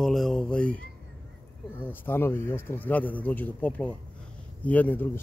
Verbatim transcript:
Vole ovaj, stanovi i ostale zgrade da dođe do poplava i jedne i druge